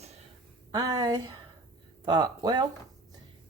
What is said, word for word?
I thought, well,